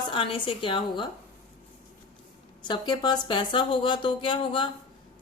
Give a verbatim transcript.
आने से क्या होगा, सबके पास पैसा होगा तो क्या होगा,